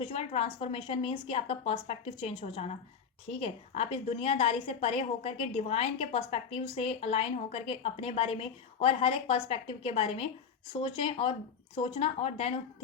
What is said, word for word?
Spiritual transformation means कि आपका perspective change हो जाना, ठीक है। आप इस दुनियादारी से परे होकर के डिवाइन के पर्सपेक्टिव से अलाइन होकर के अपने बारे में और हर एक पर्सपेक्टिव के बारे में सोचें और सोचना और देन